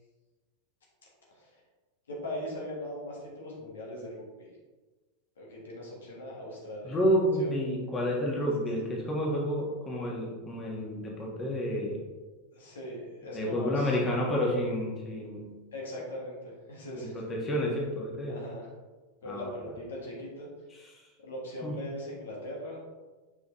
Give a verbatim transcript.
¿Qué país ha ganado más títulos mundiales de rugby? Ok, tienes opción A, Australia. Opción Rugby, ¿cuál es el rugby? El que es como el juego, como el, como el deporte de, Sí, es de como... fútbol s- americano, pero sin, sin, Exactamente, ese sin sí. protecciones, ¿cierto? Ese es. Ajá, con Ah, la bueno. pelotita chiquita. La opción B es Inglaterra,